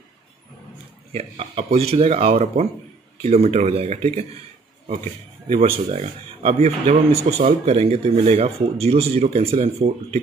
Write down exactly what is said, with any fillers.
ये अपोजिट हो जाएगा, आवर अपॉन किलोमीटर हो जाएगा, ठीक है, ओके, रिवर्स हो जाएगा। अब ये जब हम इसको सॉल्व करेंगे तो मिलेगा जीरो से जीरो कैंसिल एंड फोर, ठीक